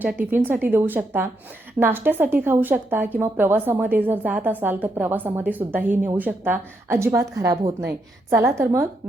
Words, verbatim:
टिफिनसाठी देऊ शकता, नाश्त्यासाठी खाऊ शकता किंवा प्रवासामध्ये जर जात असाल तर प्रवासामध्ये सुद्धा ही नेऊ शकता, अजिबात खराब होत नाही. चला तर मग